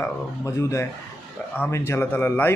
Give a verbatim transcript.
मौजूद है। हम इंशाअल्लाह ताला लाइव